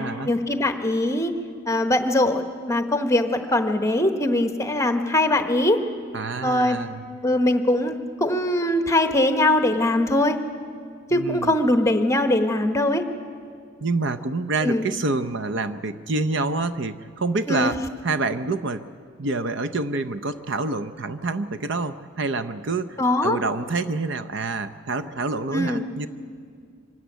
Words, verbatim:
À. Nhiều khi bạn ấy, ờ, bận rộn mà công việc vẫn còn ở đấy thì mình sẽ làm thay bạn ấy. Rồi, À. ừ, mình cũng cũng thay thế nhau để làm thôi, chứ cũng Ừm. không đùn đẩy nhau để làm đâu ấy. Nhưng mà cũng ra được cái Ừm. sườn mà làm việc chia nhau á, thì không biết Ừm. là hai bạn lúc mà về về ở chung đi, mình có thảo luận thẳng thắn về cái đó hông? Hay là mình cứ tự Có. động thấy như thế nào? À, thảo thảo luận luôn á hả? Ừm. Như